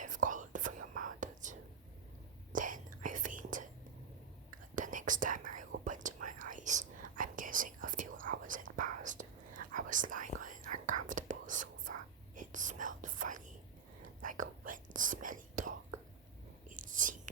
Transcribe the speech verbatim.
have called for your mother too. Then I fainted. The next time I opened my eyes, I'm guessing a few hours had passed. I was lying on an uncomfortable sofa. It smelled funny, like a wet, smelly dog. It seemed